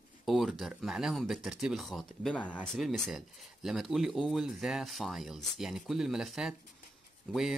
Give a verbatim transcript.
order معناهم بالترتيب الخاطئ. بمعنى على سبيل المثال لما تقولي all the files يعني كل الملفات were